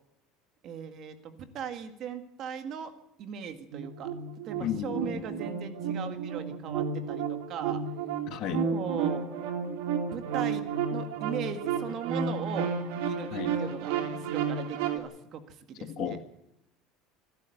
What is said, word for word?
えーと、舞台全体のイメージというか、例えば照明が全然違う色に変わってたりとか、はい、こう舞台のイメージそのものを見るっていうのが後ろからできてはすごく好きですね。